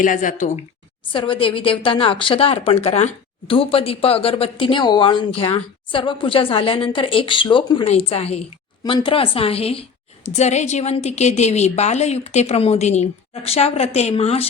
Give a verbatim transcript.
केला जातो. सर्व देवी देवतांना अक्षदा अर्पण करा. धूप दीप अगरबत्तीने ओवाळून घ्या. सर्व पूजा झाल्यानंतर एक श्लोक म्हणायचा आहे. मंत्र असा आहे, जरे जीवंतिके देवी बालयुक्ते प्रमोदिनी रक्षाव्रते महाश